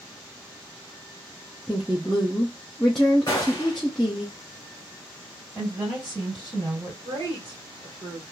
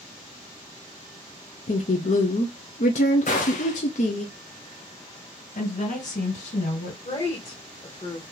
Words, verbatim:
Pinky Blue returned to each of the... And then I seemed to know what... Great! Approved.